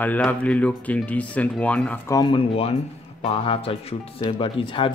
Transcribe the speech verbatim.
a lovely looking decent one, a common one perhaps I should say, but he's having